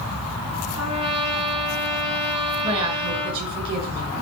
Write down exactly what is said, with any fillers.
But I hope that you forgive me.